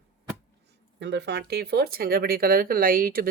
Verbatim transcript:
number forty four செங்கப்படி கலருக்கு light